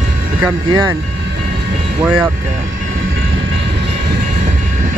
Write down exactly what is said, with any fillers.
We come again, way up there.